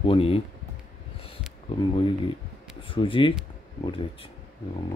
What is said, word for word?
원이 그럼 뭐 여기 수직 뭐 이랬지. 이거 뭐